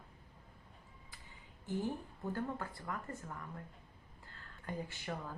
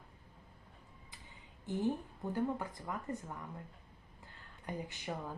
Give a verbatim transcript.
І будемо працювати з вами. А якщо